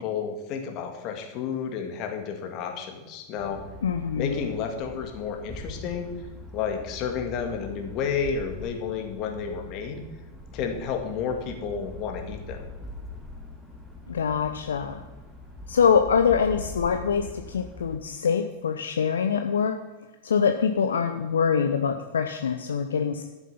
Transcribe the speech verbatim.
people think about fresh food and having different options. Now, Mhm. making leftovers more interesting, like serving them in a new way or labeling when they were made, can help more people want to eat them. Gotcha. So, are there any smart ways to keep food safe for sharing at work so that people aren't worried about freshness or getting